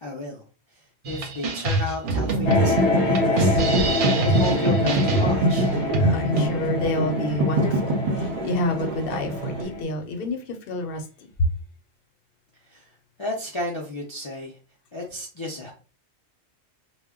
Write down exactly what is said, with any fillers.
I will. If they check out California Disneyland, I hope you're going to watch. I'm sure they will be wonderful. You have a good eye for detail, even if you feel rusty. That's kind of you to say. It's just a